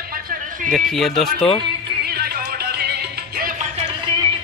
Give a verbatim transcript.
देखिए दोस्तों,